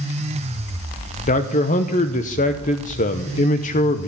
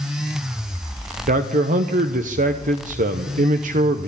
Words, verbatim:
Doctor Hunter dissected some immature